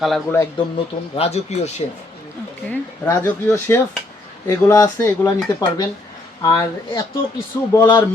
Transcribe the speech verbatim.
কালারগুলো একদম নতুন, রাজকীয় শেফ। ওকে, রাজকীয় শেফ এগুলো আছে, এগুলা নিতে পারবেন। আর এত কিছু বলার